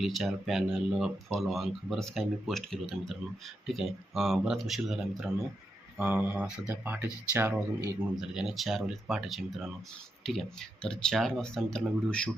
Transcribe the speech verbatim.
चार पॅनल फॉलोअंक बरंच काही मी पोस्ट केलं होतं मित्रांनो. ठीक आहे, बराच उशीर झाला मित्रांनो. सध्या पहाटेचे चार वाजून एक मिनिट झाले, त्याने चार वाजले पहाटेचे मित्रांनो. ठीक आहे, तर चार वाजता मित्रांनो व्हिडिओ शूट